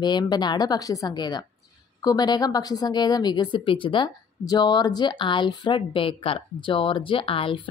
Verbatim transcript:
വേമ്പനാട് പക്ഷിസങ്കേതം. കുമരകം പക്ഷിസങ്കേതം വികസിപ്പിച്ചത് George Alfred Baker. George Alfred